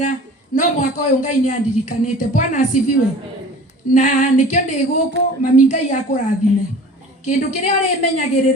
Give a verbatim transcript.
no mwaka uyu Ngai ni andirikanite. Bwana asifiwe. Na nikio ndi guku mami Ngai akurathime kindu kiria uri menyagirira